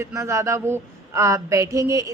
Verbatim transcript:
इतना ज़्यादा वो आ, बैठेंगे